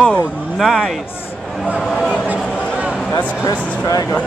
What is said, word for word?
Oh, nice. That's Chris's Triangle.